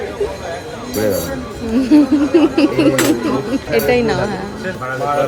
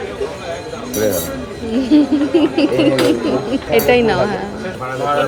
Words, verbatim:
এটাই না, হ্যাঁ